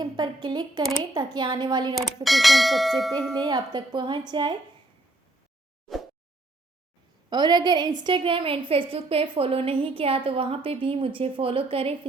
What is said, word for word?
पर क्लिक करें ताकि आने वाली नोटिफिकेशन सबसे पहले आप तक पहुंच जाए। और अगर इंस्टाग्राम एंड फेसबुक पे फॉलो नहीं किया तो वहाँ पे भी मुझे फॉलो करें।